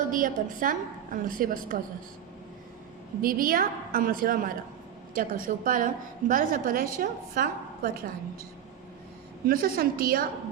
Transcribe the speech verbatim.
el dia pensant en les seves coses. Vivia amb la seva mare, ja que el seu pare va desaparèixer fa quatre anys. No se sentia